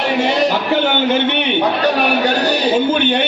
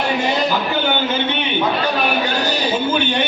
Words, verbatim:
மக்கள் நலன் கருதி மக்கள் நலன் கருதி பொன்முடியை